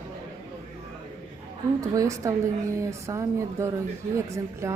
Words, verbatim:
Тут виставлені самі дорогі екземпляри